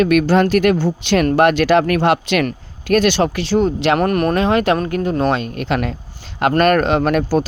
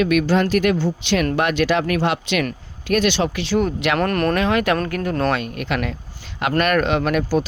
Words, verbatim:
বিভ্রান্তিতে ভুগছেন বা যেটা আপনি ভাবছেন, ঠিক আছে, সব কিছু যেমন মনে হয় তেমন কিন্তু নয়। এখানে আপনার মানে